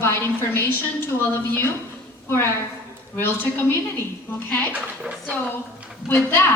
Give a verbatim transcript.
provide information to all of you for our realtor community, okay? So with that,